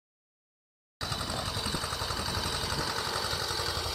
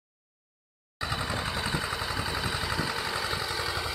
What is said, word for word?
(no speech)